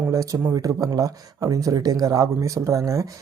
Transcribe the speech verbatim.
அவங்கள சும்மா விட்டுருப்பாங்களா அப்படின்னு சொல்லிட்டு எங்கள் ராகுமே சொல்கிறாங்க.